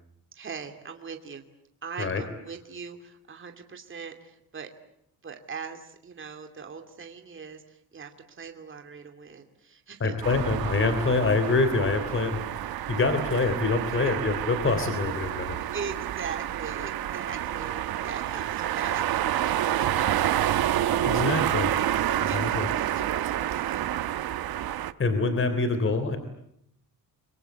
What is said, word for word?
Hey, I'm with you. I Right. am with you one hundred percent, but but as, you know, the old saying is, you have to play the lottery to win. I planned it. I am play I agree with you. I am planned. You gotta play it. If you don't play it, you have no possibility of winning. Exactly, exactly. That comes faster than any lottery. Exactly. Exactly. And wouldn't that be the goal?